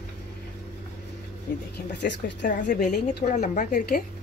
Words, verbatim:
ये देखें, बस इसको इस तरह से बेलेंगे थोड़ा लंबा करके।